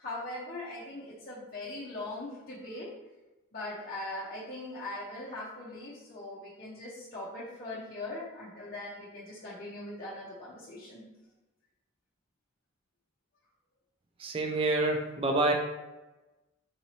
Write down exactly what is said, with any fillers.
However, I think it's a very long debate, but uh, I think I will have to leave, so we can just stop it from here. Until then, we can just continue with another conversation. Same here. Bye bye.